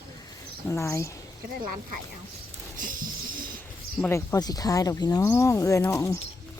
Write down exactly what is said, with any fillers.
ลายก็ได้ร้านไผ่เอาบ่เลยพอสิขายดอกพี่น้องเอ้ยน้อง